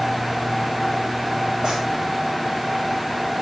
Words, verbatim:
(no speech)